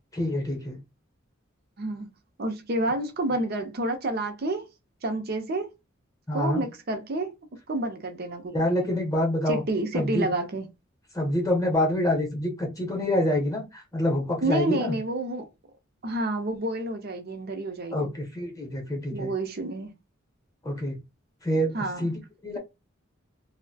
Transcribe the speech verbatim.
ठीक है, ठीक है। हाँ, और उसके बाद उसको बंद कर, थोड़ा चला के चमचे से को हाँ। मिक्स करके उसको बंद कर देना कुकर। यार लेकिन एक बात बताओ, सीटी सीटी सब्जी लगा के। सब्जी तो हमने बाद में डाली, सब्जी कच्ची तो नहीं रह जाएगी ना, मतलब वो पक नहीं जाएगी नहीं ना? नहीं, वो वो हाँ, वो बॉईल हो जाएगी, अंदर ही हो जाएगी, ओके फिर ठीक है, फिर ठीक है। वो इशू नहीं है। ओके, फिर हाँ, सीटी